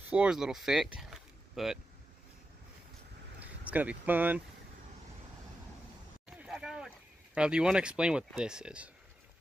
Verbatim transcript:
Floor's a little thick, but it's gonna be fun. Rob, do you want to explain what this is?